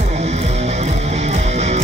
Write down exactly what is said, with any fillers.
(no speech)